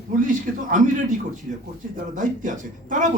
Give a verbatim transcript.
পুলিশকে তো আমি রেডি করছি না, করছি যারা দায়িত্বে আছে তারা